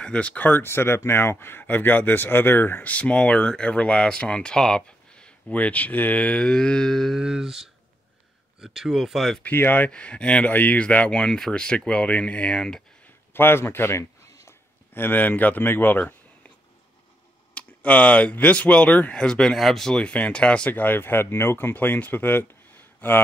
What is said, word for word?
this cart set up now, I've got this other smaller Everlast on top, which is a two oh five P I, and I use that one for stick welding and plasma cutting. And then got the MIG welder. Uh, this welder has been absolutely fantastic. I've had no complaints with it.